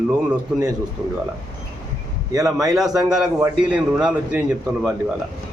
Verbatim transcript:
లోన్లు వస్తున్నాయని చూస్తుండే వాళ్ళ ఇలా మహిళా సంఘాలకు వడ్డీ లేని రుణాలు వచ్చినాయని చెప్తున్నారు వాళ్ళు ఇవాళ